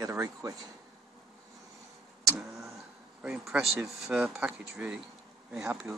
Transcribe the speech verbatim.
together very quick. Uh, very impressive uh, package, really. Very happy with